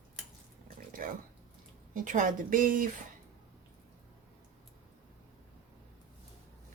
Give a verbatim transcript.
There we go. I tried the beef.